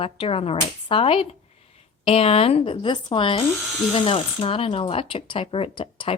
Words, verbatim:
Reflector on the right side. And this one, even though it's not an electric typer, it, typer,